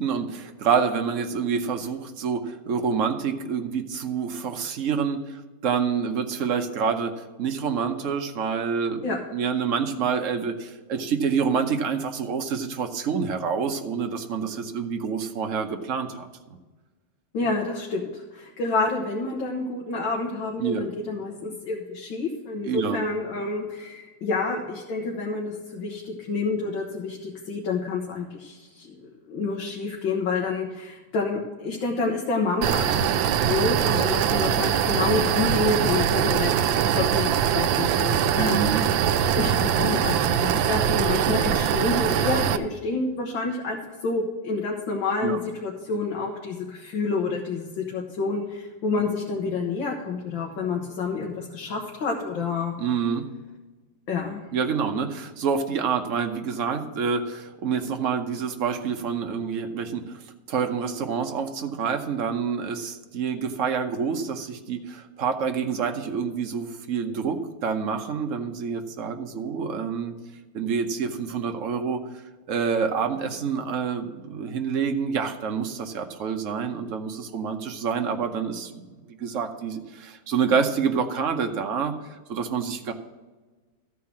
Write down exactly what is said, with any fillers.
Und gerade wenn man jetzt irgendwie versucht, so Romantik irgendwie zu forcieren, dann wird's vielleicht grade nicht romantisch, weil, Ja. ja, ne, manchmal, äh, entsteht ja die Romantik einfach so aus der Situation heraus, ohne dass man das jetzt irgendwie groß vorher geplant hat, ne? Ja, das stimmt. Gerade wenn man dann 'n guten Abend haben will, Ja. dann geht er meistens irgendwie schief. Ja. Insofern, ähm, ja, ich denke, wenn man es zu wichtig nimmt oder zu wichtig sieht, dann kann's eigentlich nur schiefgehen, weil dann dann ich denke, dann ist der Mann Mhm. Die entstehen wahrscheinlich einfach so in ganz normalen Ja. Situationen auch diese Gefühle oder diese Situationen, wo man sich dann wieder näherkommt oder auch wenn man zusammen irgendwas geschafft hat oder Mhm. ja. Ja, genau, ne? So auf die Art, weil wie gesagt, äh, um jetzt noch mal dieses Beispiel von irgendwie welchen teuren Restaurants aufzugreifen, dann ist die Gefahr ja groß, dass sich die Partner gegenseitig irgendwie so viel Druck dann machen, wenn sie jetzt sagen: „So, ähm, wenn wir jetzt hier fünfhundert Euro äh, Abendessen, äh, hinlegen, ja, dann muss das ja toll sein und dann muss es romantisch sein.“ Aber dann ist, wie gesagt, die so 'ne geistige Blockade da, sodass man sich gar